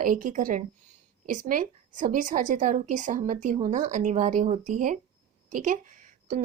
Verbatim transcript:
एकीकरण, इसमें सभी साझेदारों की सहमति होना अनिवार्य होती है। ठीक है, तो